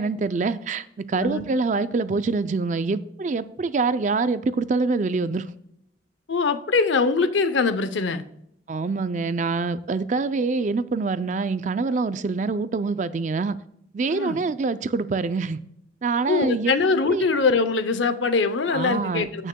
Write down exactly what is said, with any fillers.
என்னன்னு தெரியல. இந்த ம். கருவேப்பிலலாம் வாய்க்குள்ள போச்சுன்னு வச்சுக்கோங்க. எப்படி எப்படி யார் யார் எப்படி குடுத்தாலுமே அது வெளிய வந்துரும். ஓ! அப்படிங்களா? உங்களுக்கே இருக்கா அந்த பிரச்சனை? ஆமாங்க. நான் அதுக்காகவே என்ன பண்ணுவாருன்னா, என் கணவர்லாம் ஒரு சில நேரம் ஊட்டும்போது பார்த்தீங்கன்னா, ஆ. வேணும்னே அதுக்குள்ள வச்சு குடுப்பாருங்க. நான் ஓ! ஆனா உங்க கணவர் எப்படி ஊட்டி விடுவாரு உங்களுக்கு சாப்பாடு. எவ்வளோ ஆ நல்லா இருக்கு கேட்கறதுக்கு.